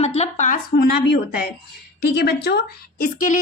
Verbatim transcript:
मतलब पास होना भी होता है। ठीक है बच्चों, इसके लिए